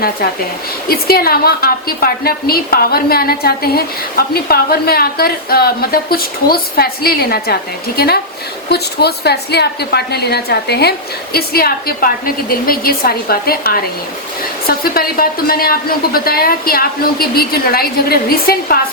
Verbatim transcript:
चाहते हैं। इसके अलावा आपके पार्टनर अपनी पावर में आना चाहते हैं, अपनी पावर में आकर आ, मतलब कुछ ठोस फैसले लेना चाहते हैं, ठीक है ना, कुछ ठोस फैसले आपके पार्टनर लेना चाहते हैं, इसलिए आपके पार्टनर के दिल में ये सारी बातें आ रही हैं। सबसे पहली बात तो मैंने आप लोगों को बताया कि आप लोगों के बीच जो लड़ाई झगड़े रिसेंट पास